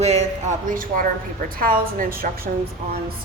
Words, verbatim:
with uh, bleach water and paper towels and instructions on